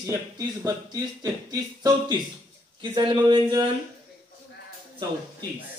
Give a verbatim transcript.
एकतीस बत्तीस तेहतीस चौतीस किती झाले मग व्यंजन चौतीस.